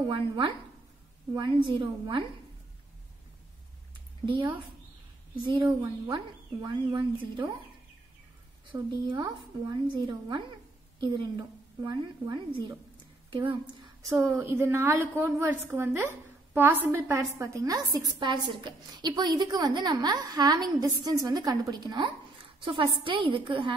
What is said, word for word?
one one, one zero one, D of zero one one, one one zero. So D of one zero one இது ரெண்டும் one one zero. ஓகேவா? So இது நாலு code வேர்ட்ஸ்க்கு வந்து possible purse பார்த்தீங்கன்னா six purse இருக்கு. இப்போ இதுக்கு வந்து நம்ம ஹேமிங் டிஸ்டன்ஸ் வந்து கண்டுபிடிக்கணும். ஸோ ஃபர்ஸ்ட் இதுக்கு